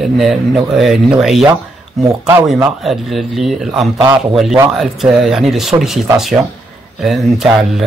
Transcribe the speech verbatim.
النوعيه مقاومه للامطار يعني لي سوليسيتاسيون نتاع